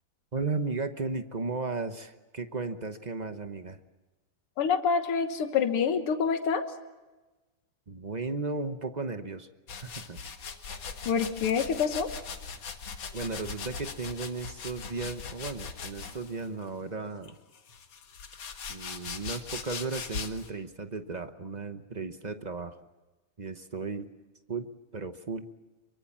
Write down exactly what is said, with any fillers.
Hola amiga Kelly, ¿cómo vas? ¿Qué cuentas? ¿Qué más, amiga? Hola Patrick, súper bien. ¿Y tú cómo estás? Bueno, un poco nervioso. ¿Por qué? ¿Qué pasó? Bueno, resulta que tengo en estos días, o bueno, en estos días no, ahora, mm, unas pocas horas tengo una entrevista de tra- una entrevista de trabajo y estoy full, pero full.